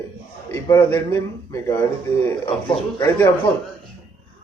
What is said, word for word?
Il parle d'elle-même, mais qu'elle était enfant. Elle était enfant.